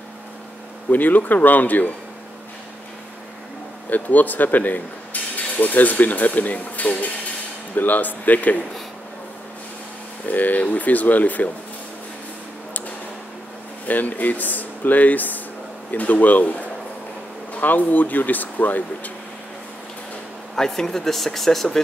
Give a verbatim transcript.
When you look around you at what's happening, what has been happening for the last decade uh, with Israeli film and its place in the world, how would you describe it? I think that the success of